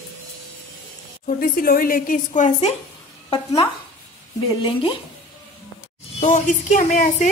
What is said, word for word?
छोटी सी लोई लेके इसको ऐसे पतला बेल लेंगे। तो इसकी हमें ऐसे